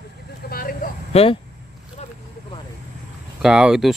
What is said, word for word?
Hah? Kau itu